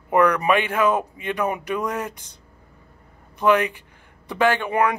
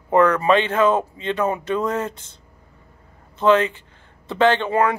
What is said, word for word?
or it might help, you don't do it. Like, the bag of orange